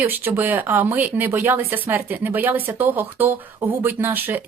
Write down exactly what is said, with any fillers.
щоб ми не боялися смерті, не боялися того, хто губить наше